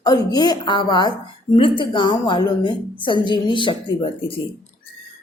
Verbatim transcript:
और ये आवाज़ मृत गांव वालों में संजीवनी शक्ति भरती थी।